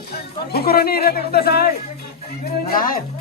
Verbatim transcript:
Bukuran ni rete ko sa ay.